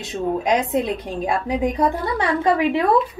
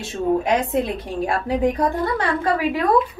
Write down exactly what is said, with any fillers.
Issue ऐसे लिखेंगे। आपने देखा था ना मैम का वीडियो,